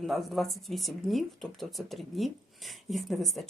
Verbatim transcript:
у нас двадцять вісім днів, тобто це три дні, їх не вистачає.